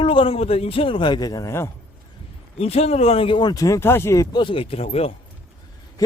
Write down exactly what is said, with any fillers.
서울로 가는 것보다 인천으로 가야 되잖아요. 인천으로 가는 게 오늘 저녁 다섯 시에 버스가 있더라고요.